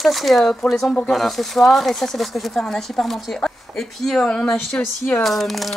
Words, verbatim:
Ça c'est euh, pour les hamburgers voilà. de ce soir et ça c'est parce que je vais faire un hachis parmentier. Et puis euh, on a acheté aussi euh,